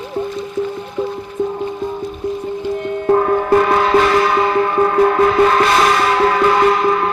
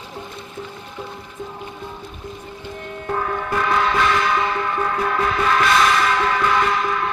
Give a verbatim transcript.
(no speech)